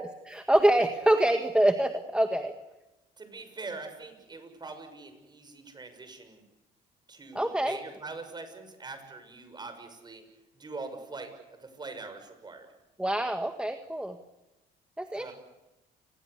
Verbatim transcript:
Okay, okay, good. Okay. To be fair, I think it would probably be an easy transition to get Okay. your pilot's license after you obviously do all the flight the flight hours required. Wow, okay, cool. That's it. Uh